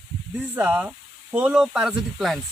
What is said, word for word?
This is a holoparasitic plants.